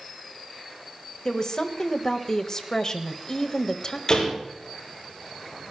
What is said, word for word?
There was something about the expression of even the tiny